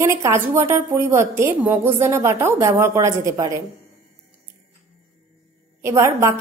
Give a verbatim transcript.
এখানে কাজু বাটার পরিবর্তে মগজদানা বাটাও ব্যবহার করা যেতে পারে। এবার বাকি